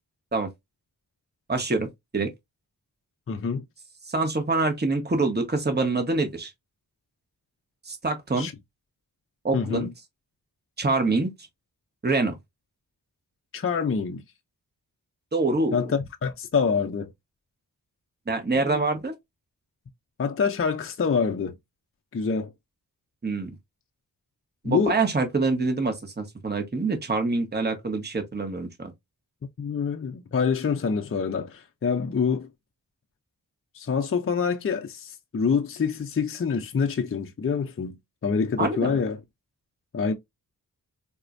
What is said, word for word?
Tamam. Başlıyorum direkt. Hı hı. Sons of Anarchy'nin kurulduğu kasabanın adı nedir? Stockton, Ş- Oakland, hı hı. Charming, Reno. Charming. Doğru. Hatta şarkısı da vardı. Ne- Nerede vardı? Hatta şarkısı da vardı. Güzel. Hmm. Bu bayağı Bu şarkılarını dinledim aslında Sons of Anarchy'nin de Charming'le alakalı bir şey hatırlamıyorum şu an. paylaşırım seninle sonradan. Ya bu Sons of Anarchy Route altmış altının üstüne çekilmiş biliyor musun? Amerika'daki Harbiden var mi? ya. Aynen.